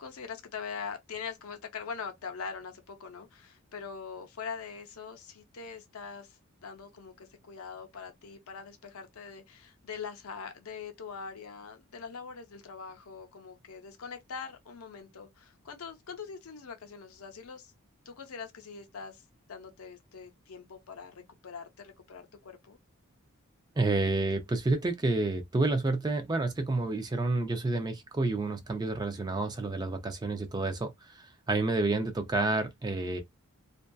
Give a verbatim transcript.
consideras que todavía tienes como esta carga? Bueno, te hablaron hace poco, ¿no? Pero fuera de eso, sí te estás dando como que ese cuidado para ti, para despejarte de, de, las, de tu área, de las labores del trabajo, como que desconectar un momento. ¿Cuántos, cuántos días tienes de vacaciones? O sea, ¿sí los, ¿tú consideras que sí estás dándote este tiempo para recuperarte, recuperar tu cuerpo? Eh, pues fíjate que tuve la suerte, bueno, es que como hicieron, yo soy de México y hubo unos cambios relacionados a lo de las vacaciones y todo eso, a mí me deberían de tocar eh,